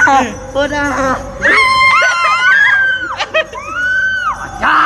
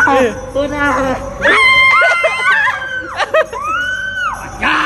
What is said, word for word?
Udah.